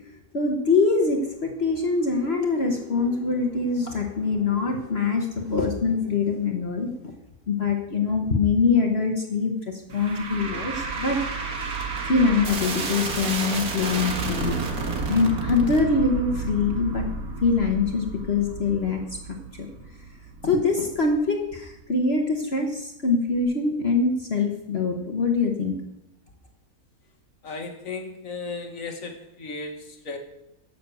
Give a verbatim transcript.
So these expectations add the responsibilities that may not match the personal freedom and all. But you know, many adults live responsible lives, but feel unhappy because they are not living freely. And others live freely but feel anxious because they lack structure. So this conflict creates stress, confusion, and self-doubt. What do you think? I think uh, yes, it creates stress.